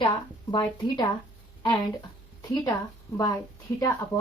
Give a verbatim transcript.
by theta and theta by theta upon